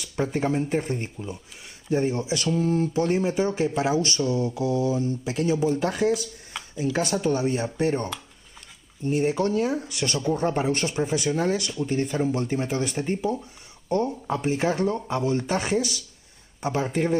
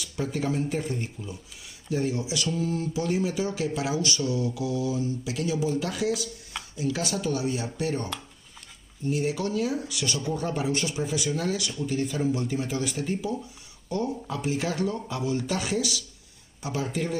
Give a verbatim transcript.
prácticamente ridículo. Ya digo, es un polímetro que para uso con pequeños voltajes en casa todavía, pero ni de coña se os ocurra para usos profesionales utilizar un voltímetro de este tipo o aplicarlo a voltajes a partir de